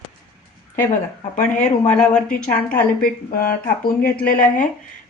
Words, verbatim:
हे बघा, आपण हे रुमालावरती छान थालीपीठ थापून घेतलेलं आहे.